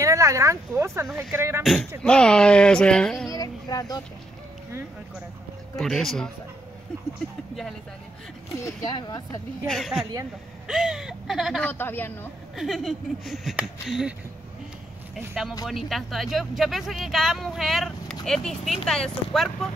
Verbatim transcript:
Tiene la gran cosa, no se cree gran pinche cosa. No, ese... Es grandote. ¿Mm? El corazón. Por eso. Ya se le salió. Sí, ya me va a salir. Ya le está saliendo. No, todavía no. Estamos bonitas todas. Yo, yo pienso que cada mujer es distinta de su cuerpo.